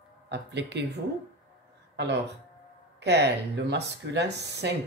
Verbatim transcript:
Appliquez-vous. Alors, quel, le masculin singulier.